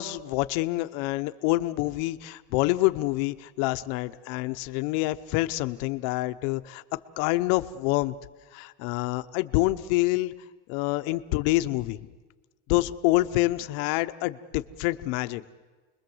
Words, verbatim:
was watching an old movie, Bollywood movie last night, and suddenly I felt something that uh, a kind of warmth uh, I don't feel uh, in today's movie. Those old films had a different magic.